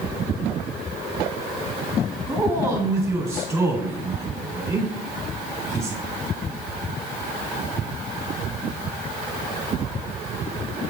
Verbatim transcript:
Go on with your story, Molly, he said.